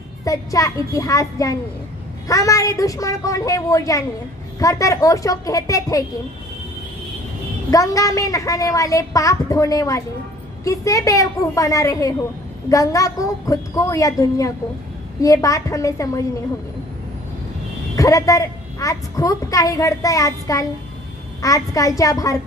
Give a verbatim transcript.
सच्चा इतिहास जानिए, हमारे दुश्मन कौन है वो जानिए। खरतर ओशो कहते थे कि गंगा में नहाने वाले पाप धोने वाले, किससे बेवकूफ बना रहे हो, गंगा को, खुद को या दुनिया को। ये बात हमें समझनी होगी। खरतर आज खूप काही घडतंय आजकाल आजकालच्या भारत